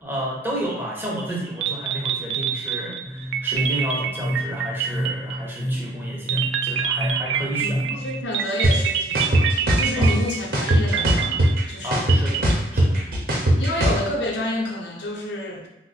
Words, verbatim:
呃，都有吧。像我自己，我就还没有决定是是一定要走教职，还是还是去工业界，就是还还可以选嘛。其实选择也是挺多的，这是你目前满意的吗？就是啊，是的，是的。因为有的个别专业可能就是